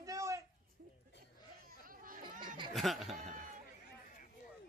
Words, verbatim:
Do it.